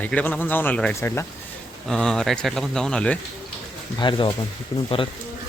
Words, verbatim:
इकडे पण आपण जाऊन आलो राईट साईडला राईट साईडला पण जाऊन आलो आहे. बाहेर जाऊ आपण इकडून परत